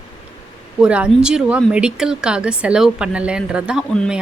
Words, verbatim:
ஒரு அஞ்சு ரூபா மெடிக்கலுக்காக செலவு பண்ணலைன்றது தான் உண்மையான